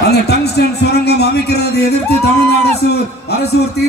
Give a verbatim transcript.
அந்த டங்ஸ்டன் சுரங்கம் அமைக்கிறதை எதிர்த்து தமிழ்நாடு அரசு அரசு